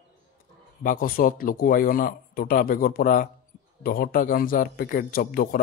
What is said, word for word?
বাকচত লুকুৱাই অনা দুটা বেগৰ পৰা দহটা গাঞ্জাৰ পেকেট জব্দ কৰা